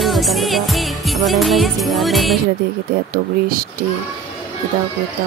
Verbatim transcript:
Kita kita kita kita kita kita kita kita kita kita